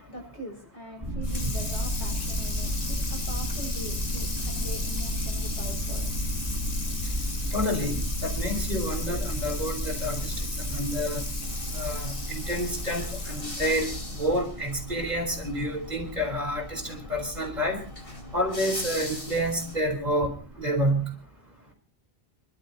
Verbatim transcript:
The kiss and feeling the raw passion in it is a powerful way to convey emotion without words. Totally. That makes you wonder and about that artistic and the uh, intense stunt and their own experience. And do you think uh, artist and personal life always uh, influence their work? Their work.